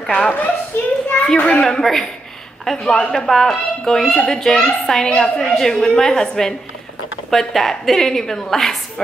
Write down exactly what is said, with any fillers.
Out. If you remember, I vlogged about going to the gym, signing up to the gym with my husband, but that didn't even last for